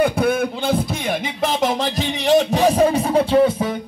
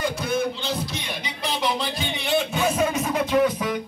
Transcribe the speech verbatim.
Unasikia? Ni baba wa majini yote. Sasa hivi siko chose.